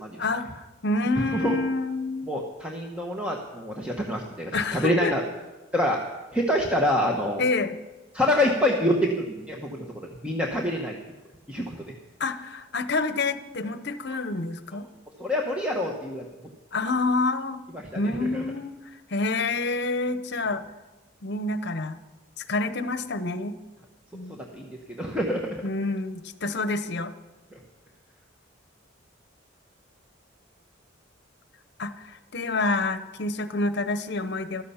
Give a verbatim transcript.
あ、うん。もう他人のものはもう私が食べますみたいな、食べれないな。だから下手したらあの、えー、皿がいっぱい寄ってくるんですね、僕のところに。みんな食べれないということで。あ、あ、食べてって持ってくるんですか？それは無理やろうっていうやつ。ああ。来ましたね。へえ、じゃあみんなから疲れてましたね。そ, そうだといいんですけど。うん、きっとそうですよ。あ、では給食の正しい思い出を